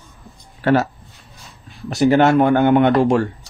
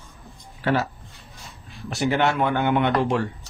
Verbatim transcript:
kana basing ganahan mo ang mga double.